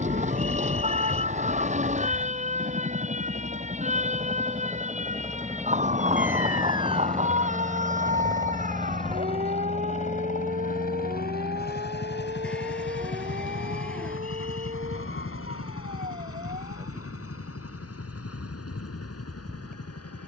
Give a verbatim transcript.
(no speech)